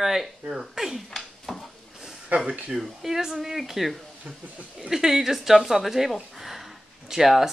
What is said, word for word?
Right. Here. Have a cue. He doesn't need a cue. He just jumps on the table. Just